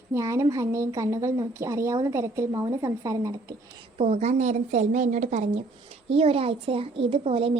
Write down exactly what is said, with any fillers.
ഞാനും ഹന്നയും കണ്ണുകൾ നോക്കി അറിയാവുന്ന തരത്തിൽ മൗന സംസാരം നടത്തി. പോകാൻ നേരം സെൽമ എന്നോട് പറഞ്ഞു, ഈ ഒരാഴ്ച ഇതുപോലെ